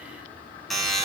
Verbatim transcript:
(no speech)